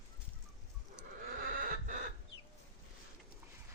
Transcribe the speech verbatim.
(no speech)